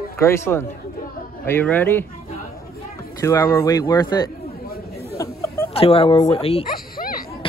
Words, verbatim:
Gracelyn, are you ready? Two hour wait worth it? Two hour wait.